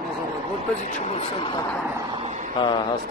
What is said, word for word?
vorbezi çubuk sen takana. Ha, hasta.